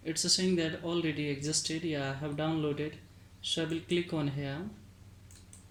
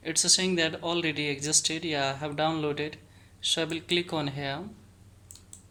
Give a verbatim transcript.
it's saying that already existed. Yeah, I have downloaded, so I will click on here.